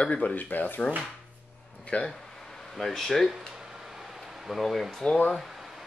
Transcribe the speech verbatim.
Everybody's bathroom. Okay, nice shape, linoleum floor,